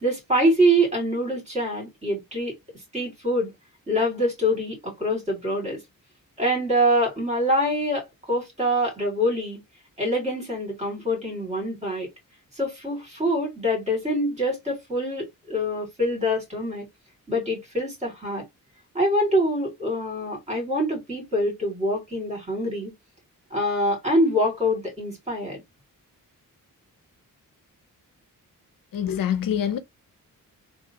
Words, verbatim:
The spicy uh, noodle chat, a tre- street food, love the story across the borders. And uh, Malay kofta ravoli, elegance and the comfort in one bite. So fo- food that doesn't just uh, full uh, fill the stomach, but it fills the heart. I want to uh, I want to people to walk in the hungry uh, and walk out the inspired. Exactly. And